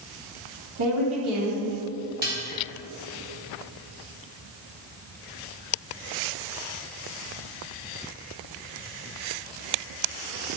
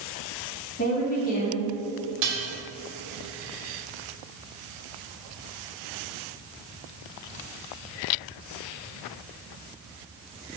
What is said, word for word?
May we begin?